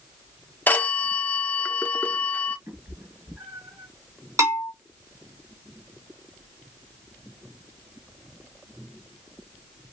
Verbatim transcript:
(no speech)